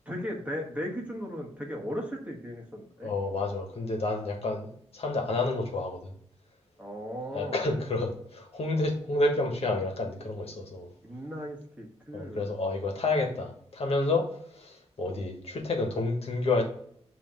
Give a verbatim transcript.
되게 내, 내 기준으로는 되게 어렸을 때 유행했었는데. 어 맞아. 근데 난 약간 사람들 안 하는 거 좋아하거든. 어. 약간 그런 홍대 홍대병 취향 약간 그런 거 있어서. 인라인 스케이트. 어, 그래서 아 이거 타야겠다. 타면서 뭐 어디 출퇴근 동 등교할